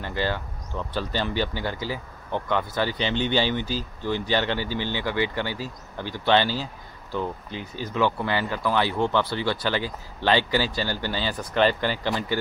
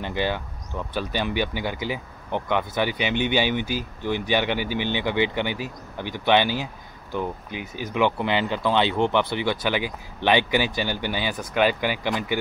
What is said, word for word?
न गया, तो अब चलते हैं हम भी अपने घर के लिए। और काफ़ी सारी फैमिली भी आई हुई थी जो इंतज़ार कर रही थी, मिलने का वेट कर रही थी, अभी तक तो आया नहीं है। तो प्लीज़ इस ब्लॉग को मैं एंड करता हूँ। आई होप आप सभी को अच्छा लगे। लाइक करें, चैनल पे नए हैं सब्सक्राइब करें, कमेंट करें।